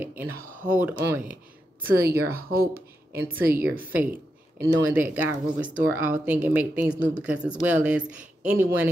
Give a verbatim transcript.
and hold on to your hope and to your faith, and knowing that God will restore all things and make things new, because as well as anyone